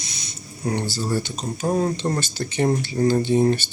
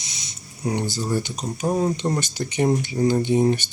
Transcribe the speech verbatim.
Залито компаунтом ось таким для надійності.